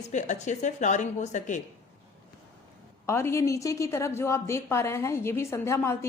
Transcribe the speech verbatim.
इस पे अच्छे से फ्लावरिंग हो सके। और ये नीचे की तरफ जो आप देख पा रहे हैं ये भी संध्या मालती